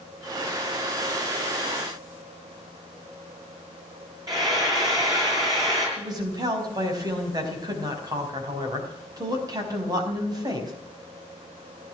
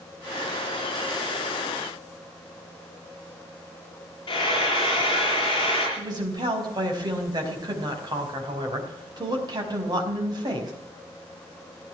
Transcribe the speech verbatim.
He was impelled by a feeling that he could not conquer, however, to look Captain Lawton in the face.